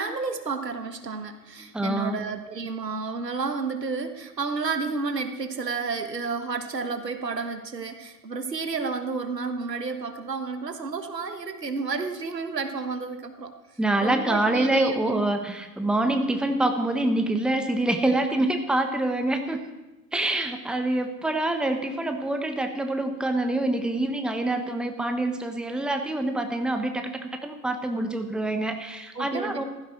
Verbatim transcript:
Families பார்க்க ஆரம்பிச்சுட்டாங்க. ஆ. என்னோட பெரியம்மா அவங்கலாம் வந்துட்டு அவங்கலாம் அதிகமா Netflixல அ Hotstarல போய் படம் வச்சு, அப்புறம் சீரியல வந்து ஒரு நாள் முன்னாடியே பார்க்கறது அவங்களுக்கெல்லாம் சந்தோஷமா தான் இருக்கு. இந்த மாரி ஸ்ட்ரீமிங் பிளாட்ஃபார்ம் வந்ததுக்கப்புறம். நான்லாம் ரொம்ப காலையில ஓ மார்னிங் டிஃபன் பார்க்கும்போது, இன்னைக்கு உள்ள சீரியல எல்லாத்தையுமே பார்த்துருவேங்க. அது எப்படா அந்த டிஃபன போட்டு தட்ல போட்டு உட்கார்ந்தோனயோ, இன்னைக்கு ஈவினிங் ஐயனார் துணை, பாண்டியன் ஸ்டோர்ஸ் எல்லாத்தையும் வந்து பார்த்தீங்கன்னா, அப்படியே டக்கு டக்கு டக்குன்னு பார்த்து முடிச்சு விட்டுருவேங்க. ஓகே, அதெல்லாம் ஓகே. ரொம்